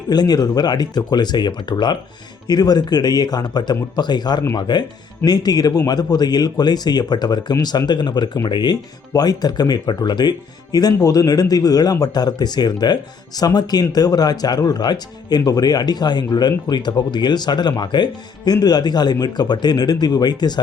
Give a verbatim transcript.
இளைஞர் ஒருவர் அடித்து கொலை செய்யப்பட்டுள்ளார். இருவருக்கு இடையே காணப்பட்ட முற்பகை காரணமாக நேற்று இரவு மதுபோதையில் கொலை செய்யப்பட்டவருக்கும் சந்தேக நபருக்கும் இடையே வாய்த்தர்க்கம் ஏற்பட்டுள்ளது. இதன்போது நெடுந்தீவு ஏழாம் வட்டாரத்தை சேர்ந்த சமக்கேன் தேவராஜ் அருள்ராஜ் என்பவரே அடிகாயங்களுடன் குறித்த பகுதியில் சடலமாக இன்று அதிகாலை மீட்கப்பட்டு நெடுந்தீவு வைத்தியசாலை